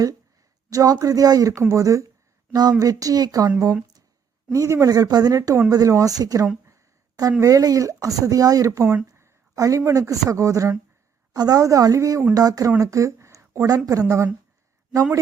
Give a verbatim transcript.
ஜாக்கிரதையாய் இருக்கும்போது நாம் வெற்றியை காண்போம். நீதிமொழிகள் பதினெட்டு ஒன்பதில் வாசிக்கிறோம், தன் வேலையில் அசதியாயிருப்பவன் அழிவனுக்கு சகோதரன், அதாவது அழிவை உண்டாக்குறவனுக்கு உடன் பிறந்தவன். நம்முடைய